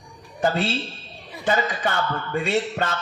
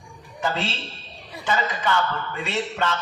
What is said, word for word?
तभी तर्क का विवेक प्राप्त